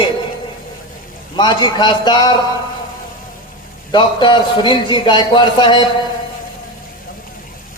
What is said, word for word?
माजी खासदार डॉक्टर सुनीलजी गायकवाड साहेब,